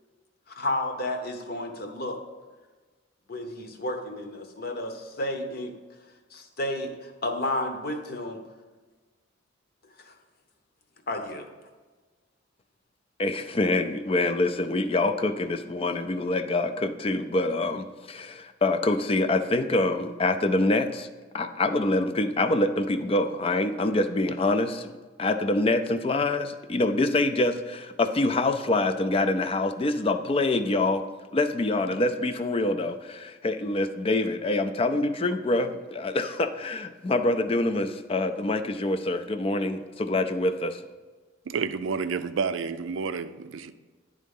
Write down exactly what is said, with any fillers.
how that is going to look when he's working in us. Let us stay, in, stay aligned with him. I yield. Amen. Man, listen, we y'all cooking this morning. We will let God cook too. But um, uh, Coach C, I think um, after the Nets, I, I would let them. People, I would let them people go. I ain't, I'm just being honest. After the Nets and flies, you know, this ain't just a few house flies that got in the house. This is a plague, y'all. Let's be honest. Let's be for real though. Hey, listen, David. Hey, I'm telling the truth, bro. My brother Dunamis, uh, the mic is yours, sir. Good morning. So glad you're with us. Hey, good morning, everybody, and good morning, Bishop